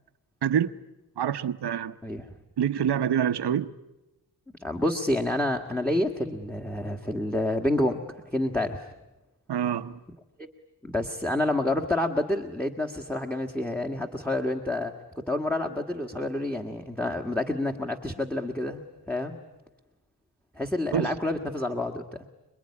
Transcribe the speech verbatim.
عادل، معرفش انت ايوه. ليك في اللعبه دي ولا مش قوي؟ بص يعني انا انا ليا في ال في البينج بونج، اكيد انت عارف. اه. بس انا لما جربت العب بدل لقيت نفسي الصراحه جامد فيها يعني. حتى صحابي قالوا لي انت كنت اول مره العب بدل، وصحابي قالوا لي يعني انت متاكد انك ما لعبتش بدل قبل كده؟ فاهم؟ تحس ال- بص، الالعاب كلها بتنافس على بعض وبتاع.